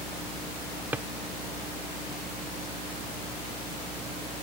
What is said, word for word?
(no speech)